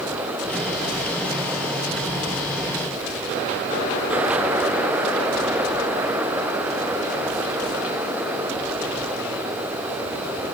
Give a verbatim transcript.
(no speech)